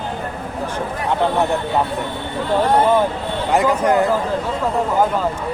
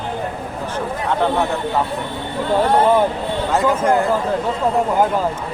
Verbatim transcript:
আটান্ন হাজার দাম।